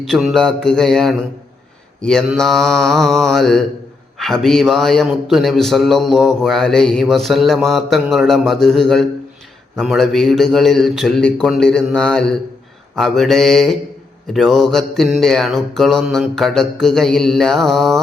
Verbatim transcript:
ുണ്ടാക്കുകയാണ്. എന്നാൽ ഹബീബായ മുത്തുനബി സല്ലല്ലാഹു അലൈഹി വസല്ലമ തങ്ങളുടെ മദ്ഹുകൾ നമ്മുടെ വീടുകളിൽ ചൊല്ലിക്കൊണ്ടിരുന്നാൽ അവിടെ രോഗത്തിൻ്റെ അണുക്കളൊന്നും കടക്കുകയില്ല.